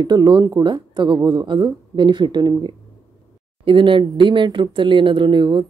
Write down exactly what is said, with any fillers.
ಇಟ್ಟು ಲೋನ್ ಕೂಡ ತಗೋಬೋದು, ಅದು ಬೆನಿಫಿಟ್ಟು ನಿಮಗೆ. ಇದನ್ನು ಡಿಮ್ಯಾಟ್ ರೂಪದಲ್ಲಿ ಏನಾದರೂ ನೀವು